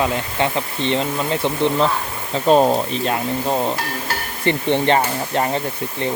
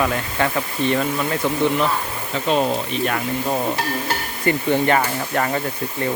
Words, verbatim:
อะไรการขับขี่มันมันไม่สมดุลเนาะแล้วก็อีกอย่างหนึ่งก็สิ้นเปลืองยางครับยางก็จะสึกเร็ว